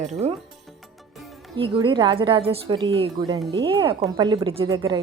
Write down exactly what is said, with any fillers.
ఈ గుడి రాజరాజేశ్వరి గుడి అండి. కొంపల్లి బ్రిడ్జ్ దగ్గర